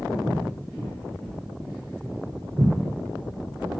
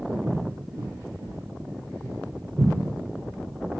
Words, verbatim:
(no speech)